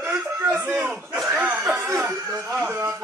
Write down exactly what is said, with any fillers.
Let's press it.